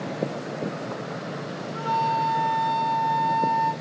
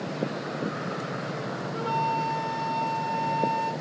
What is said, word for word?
(no speech)